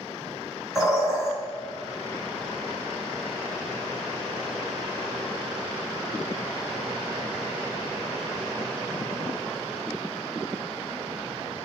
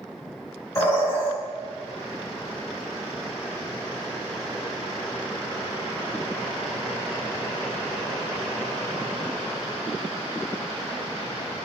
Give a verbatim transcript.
(no speech)